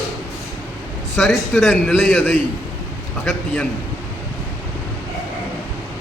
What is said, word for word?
சரித்திர நிலையதை அகத்தியன்